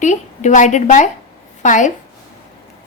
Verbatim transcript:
fifty divided by five